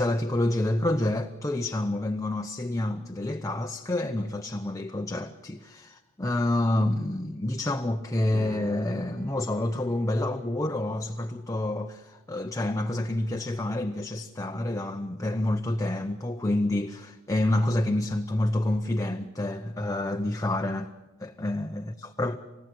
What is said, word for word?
alla tipologia del progetto, diciamo, vengono assegnate delle task e noi facciamo dei progetti. Uh, diciamo che, non lo so, lo trovo un bel lavoro, soprattutto, uh, cioè è una cosa che mi piace fare, mi piace stare da, per molto tempo, quindi è una cosa che mi sento molto confidente uh, di fare. Eh, eh, sopra-